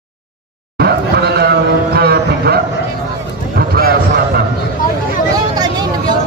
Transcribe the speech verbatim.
Penendang ketiga Putra Selatan.